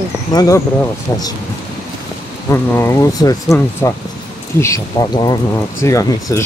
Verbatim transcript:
Ma dobro, sad ono, usred sunca, kiša pada, ono, ciga mi se